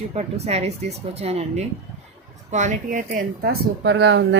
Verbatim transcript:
పట్టు శారీస్ తీసుకొచ్చానండి. క్వాలిటీ అయితే ఎంత సూపర్గా ఉందండి.